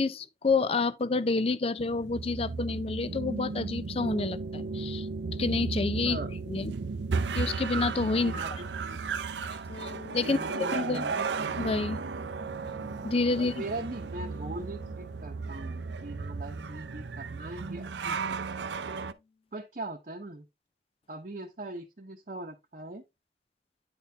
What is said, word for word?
इसको आप अगर डेली कर रहे हो, वो चीज आपको नहीं मिल रही, तो वो बहुत अजीब सा होने लगता है कि नहीं चाहिए ही हाँ चाहिए, कि उसके बिना तो हो ही नहीं पाएगा। लेकिन धीरे-धीरे वही धीरे और धीरे। मेरा नहीं, मैं गोल ही सेट करता हूँ कि मतलब ये ये करना है, ये अचीव करना है। पर क्या होता है ना, अभी ऐसा एडिक्शन जैसा हो रखा है